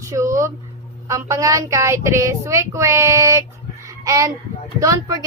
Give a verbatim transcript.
YouTube. Ang pangalan kay Tres Wekwek. And don't forget